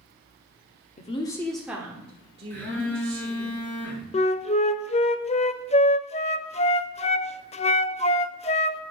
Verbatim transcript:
If Lucy is found, do you want to see?